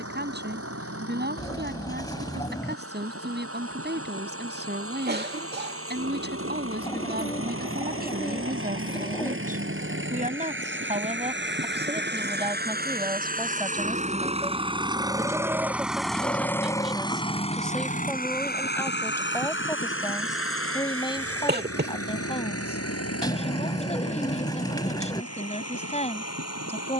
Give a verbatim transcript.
the country belongs to a class accustomed to live on potatoes and store wind, and which had always regarded metaphorically reserved for the rich. We are not, however, absolutely without materials for such an estimating. The general professors are anxious to save from ruin and outrage all Protestants who remain quietly at their homes, and he wants that he leaves them connections in their his time.